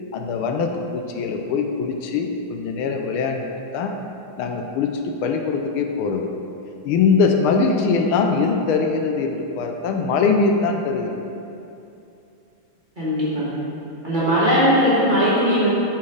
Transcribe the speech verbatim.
அந்த வண்ணத்து பூச்சிகள போய் புடிச்சு, கொஞ்ச நேரம் விளையாண்டுட்டு தான் நாங்க குளிச்சுட்டு பள்ளிக்கூடத்துக்கே போறது. இந்த ஸ் மகிழ்ச்சி எல்லாம் எது தருகிறது என்று பார்த்தால், மழைநீர் தான் தருகிறது. கண்டிப்பாங்க. அந்த மழைன்றது மழைத்துளி வந்து